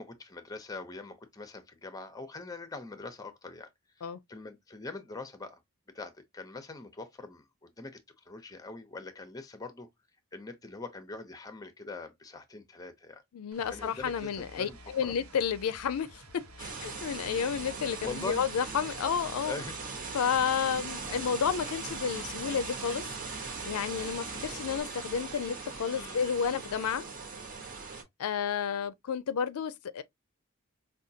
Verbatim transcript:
كنت في المدرسة وأيام ما كنت مثلًا في الجامعة، أو خلّينا نرجع للمدرسة أكتر يعني. آه. في المد في أيام الدراسة بقى بتاعتِك، كان مثلًا متوفّر م قدّامِك التكنولوجيا أوي والّا كان لسه برضه النت اللي هو كان بيقعد يحمّل كده بساعتين تلاتة يعني، لأ كان صراحة أنا قدّامِك لسه من أيام الدنيا متوفّرة؟ النت اللي بيحمّل من أيام النت اللي كان والله! بيقعد يحمّل آه، آه. أيوه. فالموضوع ما كانش بالسهولة دي خالص، يعني أنا ما أفتكرش إن أنا استخدمت النت خالص غير وأنا في جامعة. آآ كنت برضه س